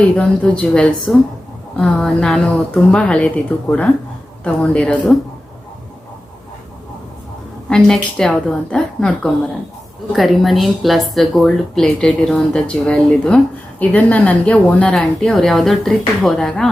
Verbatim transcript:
ಇದೊಂದು ಜುವೆಲ್ಸು ನಾನು ತುಂಬ ಹಳೇದಿದ್ದು ಕೂಡ ತಗೊಂಡಿರೋದು. ಆ್ಯಂಡ್ ನೆಕ್ಸ್ಟ್ ಯಾವುದು ಅಂತ ನೋಡ್ಕೊಂಬರೋಣ. ಕರಿಮನಿ ಪ್ಲಸ್ ಗೋಲ್ಡ್ ಪ್ಲೇಟೆಡ್ ಇರುವಂಥ ಜುವೆಲ್ ಇದು. ಇದನ್ನು ನನಗೆ ಓನರ್ ಆಂಟಿ ಅವ್ರು ಯಾವುದೋ ಟ್ರಿಪ್ಗೆ ಹೋದಾಗ